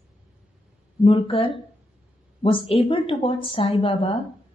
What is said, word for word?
Nulkar was able to watch Sai Baba